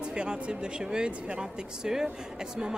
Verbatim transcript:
Différents types de cheveux, différentes textures. À ce moment